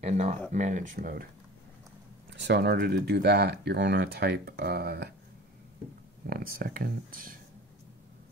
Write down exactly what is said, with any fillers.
and not yep. managed mode. So in order to do that, you're going to type, uh, one second.